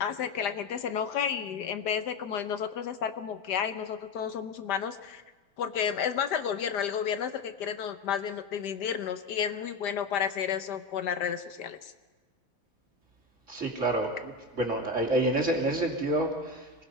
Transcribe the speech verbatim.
hace que la gente se enoje y en vez de como de nosotros estar como que, ay, nosotros todos somos humanos, porque es más el gobierno, el gobierno es el que quiere nos, más bien dividirnos y es muy bueno para hacer eso con las redes sociales. Sí, claro. Bueno, ahí en ese, en ese sentido